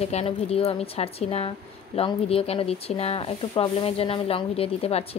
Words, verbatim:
কেন ভিডিও আমি ছাড়ছি না, লং ভিডিও কেন দিচ্ছি না, একটু প্রবলেমের জন্য আমি লং ভিডিও দিতে পারছি